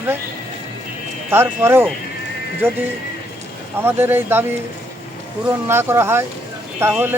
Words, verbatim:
তারপরেও যদি আমাদের এই দাবি পূরণ না করা হয় তাহলে